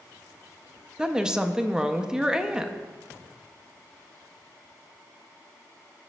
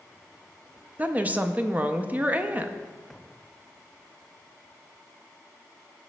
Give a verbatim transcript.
Then there's something wrong with your aunt.